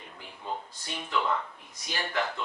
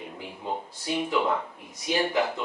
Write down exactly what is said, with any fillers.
el mismo síntoma y sientas